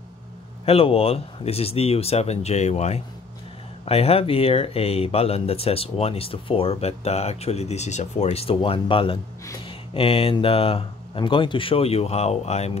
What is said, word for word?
Hello all, this is D U seven J Y. I have here a balun that says one is to four, but uh, actually this is a four is to one balun. And uh, I'm going to show you how I'm